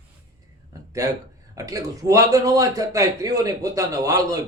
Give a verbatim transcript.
ત્યાં એટલે કે સુહાગન હોવા છતાંય સ્ત્રીઓને પોતાના વાળનો